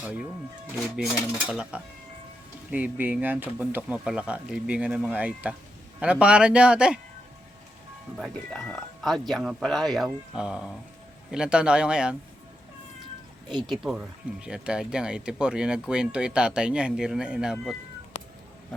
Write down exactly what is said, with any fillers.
Ayun, libingan ng Mapalaka. Libingan sa bundok Mapalaka. Libingan ng mga Aita. Ano hmm. pangalan niya, ate? Balik, Adyang Palayaw. Oo. Ilan taon na kayo ngayon? eighty-four. Hmm, si Ate Adyang, eighty-four. Yung nagkwento itatay niya, hindi rin na inabot.